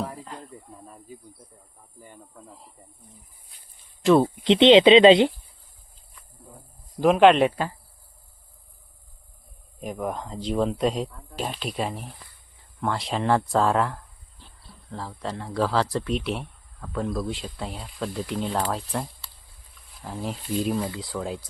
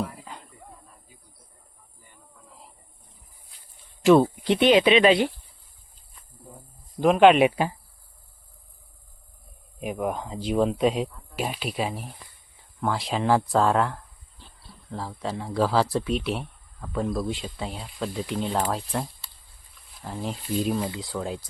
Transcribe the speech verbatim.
To किती आहेत रे दाजी? दोन काढलेत का? हे बा जिवंत आहेत. या ठिकाणी माशांना चारा लावताना गव्हाचं पीठ आहे, आपण बघू शकता. या पद्धतीने लावायचं आणि विहिरीमध्ये सोडायचं.